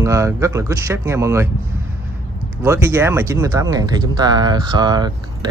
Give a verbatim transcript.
rất là good shape nha mọi người. Với cái giá mà chín mươi tám ngàn thì chúng ta để